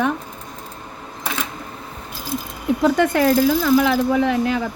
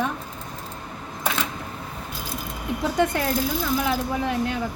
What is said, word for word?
ഇപ്പുറത്തെ സൈഡിലും നമ്മൾ അതുപോലെ തന്നെ അകത്ത്